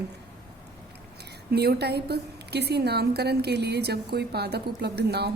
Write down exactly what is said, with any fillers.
नियोटाइप किसी नामकरण के लिए जब कोई पादप उपलब्ध ना हो